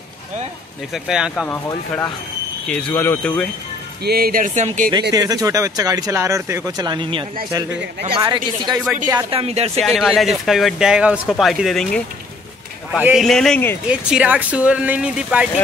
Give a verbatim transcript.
देख सकते हैं यहाँ का माहौल थोड़ा कैजुअल होते हुए। ये इधर से हम केक तेरे से छोटा बच्चा गाड़ी चला रहा है और तेरे को चलानी नहीं आती। चल हमारे किसी का भी बर्थडे आता है हम इधर से आने वाला है, जिसका भी बर्थडे आएगा उसको पार्टी दे देंगे, पार्टी ले लेंगे। ये चिराग सूर नहीं दी पार्टी